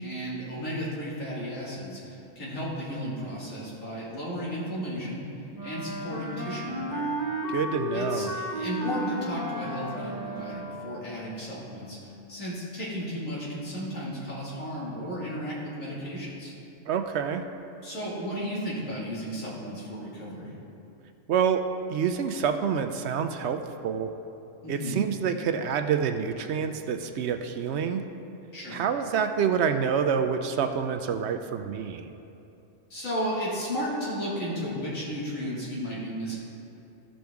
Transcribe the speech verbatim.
And omega three fatty acids can help the healing process by lowering inflammation and supporting tissue repair. Good to It's know. important to talk to a healthcare provider before adding supplements, since taking too much can sometimes cause harm or interact with medications. Okay. So, what do you think about using supplements for recovery? Well, using supplements sounds helpful. It Hmm. seems they could add to the nutrients that speed up healing. Sure. How exactly would I know, though, which supplements are right for me? So, it's smart to look into which nutrients you might be missing.